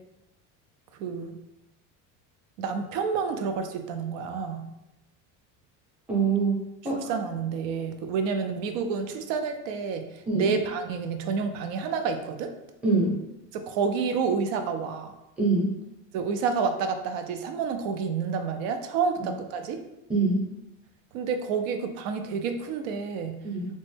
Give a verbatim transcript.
그 남편만 들어갈 수 있다는 거야. 어, 출산하는데. 왜냐면 미국은 출산할 때 내 음, 방이 그냥 전용 방이 하나가 있거든. 음, 그래서 거기로 의사가 와. 음, 그래서 의사가 왔다 갔다 하지 산모는 거기 있는단 말이야. 처음부터 끝까지. 음, 근데 거기 그 방이 되게 큰데 음.